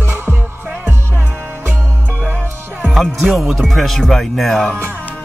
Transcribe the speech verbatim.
I'm dealing with the pressure right now.